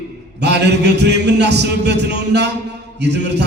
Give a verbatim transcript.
ባለ ዕርገቱን የምናስብበት ነውና የትምህርት